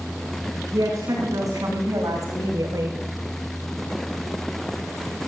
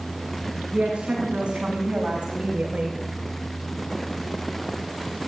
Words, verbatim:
The external drills come to relapse immediately.